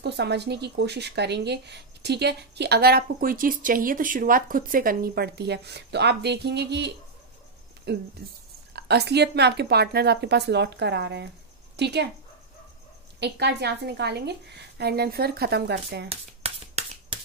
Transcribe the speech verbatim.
को समझने की कोशिश करेंगे, ठीक है, कि अगर आपको कोई चीज चाहिए तो शुरुआत खुद से करनी पड़ती है। तो आप देखेंगे कि असलियत में आपके पार्टनर आपके पास लौट कर आ रहे हैं, ठीक है। एक कार्ड यहां से निकालेंगे एंड देन फिर खत्म करते हैं।